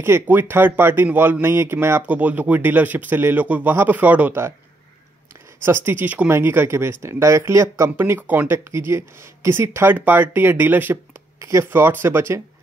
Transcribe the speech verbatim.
देखिए कोई third party involve नहीं है कि मैं आपको बोल दूं कोई डीलरशिप से ले लो, कोई वहाँ पे फ्रॉड होता है, सस्ती चीज़ को महंगी करके बेचते हैं। डायरेक्टली आप कंपनी को कांटेक्ट कीजिए, किसी थर्ड पार्टी या डीलरशिप के फ्रॉड से बचें।